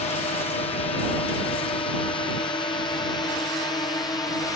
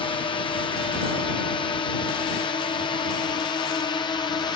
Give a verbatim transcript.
(no speech)